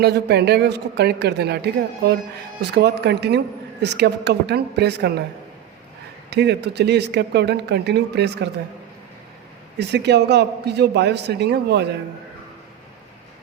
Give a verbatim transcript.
अपना जो pen drive है उसको कनेक्ट कर देना है, ठीक है। और उसके बाद कंटिन्यू एस्केप का बटन प्रेस करना है, ठीक है। तो चलिए एस्केप का बटन कंटिन्यू प्रेस करते हैं। इससे क्या होगा, आपकी जो बायोस सेटिंग है वो आ जाएगा।